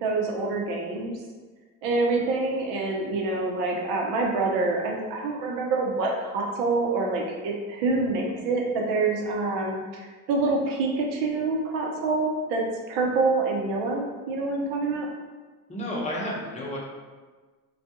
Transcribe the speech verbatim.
those older games and everything, and, you know, like, uh, my brother I I don't remember what console or, like, it who makes it, but there's, um, the little Pikachu console that's purple and yellow, you know what I'm talking about? No, I have no